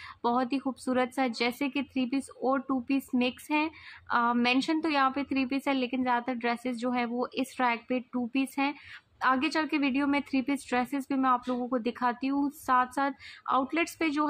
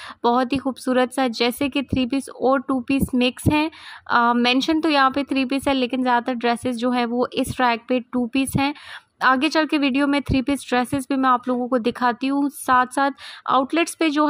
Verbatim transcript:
बहुत ही खूबसूरत सा जैसे कि थ्री पीस और टू पीस मिक्स है। मेंशन तो यहाँ पे थ्री पीस है लेकिन ज़्यादातर ड्रेसेस जो है वो इस ट्रैक पे टू पीस हैं। आगे चल के वीडियो में थ्री पीस ड्रेसेस भी मैं आप लोगों को दिखाती हूँ। साथ साथ आउटलेट्स पे जो